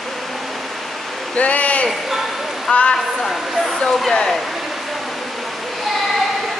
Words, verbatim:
Good. Awesome. So good.